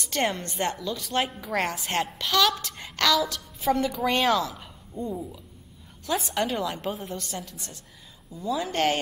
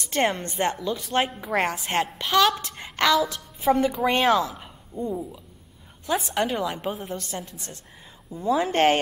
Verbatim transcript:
stems that looked like grass had popped out from the ground. Ooh. Let's underline both of those sentences. One day